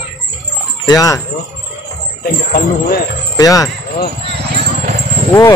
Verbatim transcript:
Kaya nga. Tingnan paluho eh. Kaya nga. Oo.